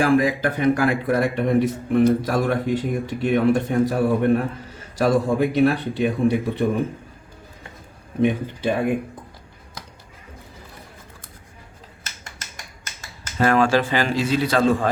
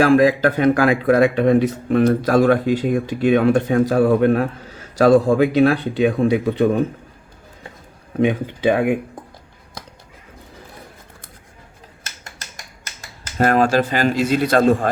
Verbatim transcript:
আমরা একটা fan connect করে আর একটা ফ্যান মানে চালু রাখি, সেক্ষেত্রে কি আমাদের ফ্যান চালু হবে না চালু হবে কি না সেটি এখন দেখব। চলুন আমি এখন আগে, হ্যাঁ আমাদের ফ্যান ইজিলি চালু হয়।